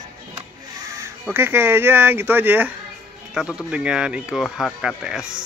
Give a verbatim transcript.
Oke, kayaknya gitu aja ya. Kita tutup dengan Iko H K T S.